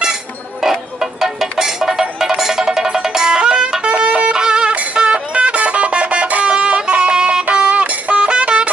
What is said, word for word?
(no speech)